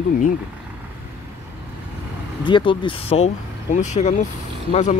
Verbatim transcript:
Domingo, dia todo de sol. Quando chega no mais ou menos